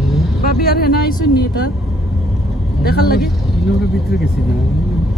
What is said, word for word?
ভাবি আর হেনা আইছেন নি তা দেখার লাগে ইনোর ভিতরে গেছি না